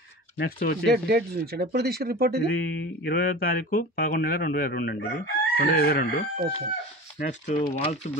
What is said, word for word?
Next వచ్చి date చూపించండి. ఎప్పుడు తీసిన రిపోర్ట్ ఇది? ఇరవై తారీఖు పదకొండు నెల రెండు వేల రెండు అండి, ఇది రెండు వేల ఇరవై రెండు. ఓకే. Next walls